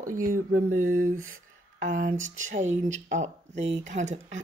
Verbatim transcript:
you remove and change up the kind of